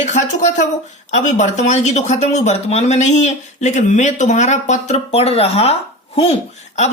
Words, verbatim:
खा चुका था वो। अभी वर्तमान की तो खत्म हुई, वर्तमान में नहीं है, लेकिन मैं तुम्हारा पत्र पढ़ रहा हूं। अब